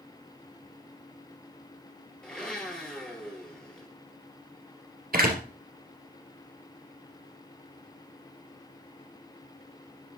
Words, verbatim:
(no speech)